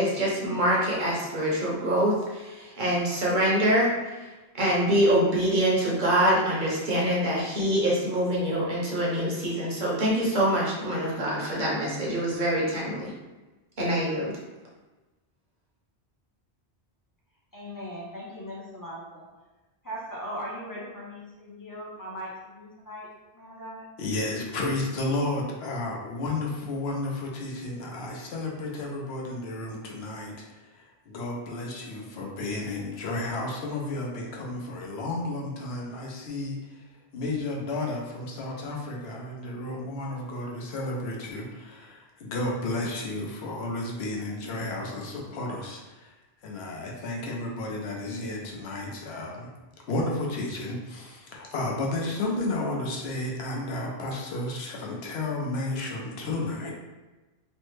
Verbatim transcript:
is just mark it as spiritual growth and surrender and be obedient to God, understanding that He is moving you into a new season. So thank you so much, woman of God, for that message. It was very timely. And I yield. Amen. Thank you, Minister Monica. Pastor O, are you ready for me to yield my mic to you tonight, man of God? Yes, praise the Lord. Uh, wonderful, wonderful teaching. I celebrate everybody in the room tonight. God bless you for being in Joy House. Some of you have been coming for a long, long time. I see Major Daughter from South Africa in the room. Woman of God, we celebrate you. God bless you for always being in Joy House and support us. And uh, I thank everybody that is here tonight. Uh, wonderful teaching. Uh, but there's something I want to say, and uh, Pastor Chantel mentioned tonight.